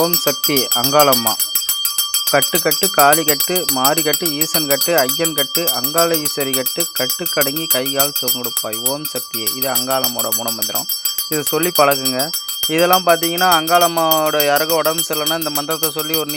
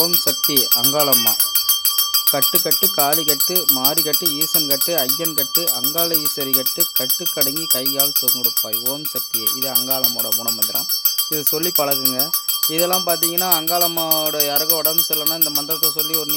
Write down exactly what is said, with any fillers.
ஓம் சக்தி அங்காளம்மா. கட்டு கட்டு காளி கட்டு மாரி கட்டு ஈசன் கட்டு ஐயன் கட்டு அங்காள ஈஸ்வரி கட்டு கட்டு கடங்கி கைகால் தொங்குடுப்பாய் ஓம் சக்தியே. இது அங்காளம்மோட மூலமந்திரம். இதை சொல்லி பழகுங்க. இதெல்லாம் பார்த்தீங்கன்னா அங்காளம்மாவோட யாருக்கும் உடம்பு சரியில்லைன்னா இந்த மந்திரத்தை சொல்லி ஒரு